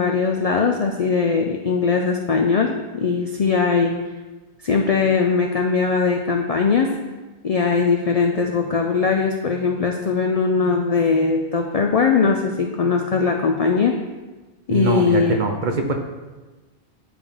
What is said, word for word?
varios lados, así de inglés a español, y sí hay, siempre me cambiaba de campañas y hay diferentes vocabularios. Por ejemplo, estuve en uno de Tupperware, no sé si conozcas la compañía. No, mira que Y no, pero sí, pues.